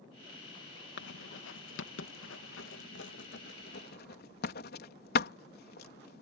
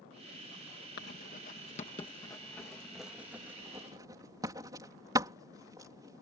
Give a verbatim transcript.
(no speech)